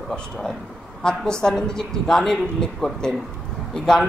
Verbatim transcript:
কষ্ট হয়। হাত মোছার নবী একটি গানের উল্লেখ করতেন। এই গান